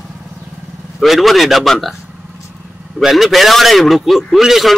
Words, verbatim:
ఎటుపోతుంది డబ్బు అంతా. ఇవన్నీ పేదవాడే ఇప్పుడు కూలి చేసిన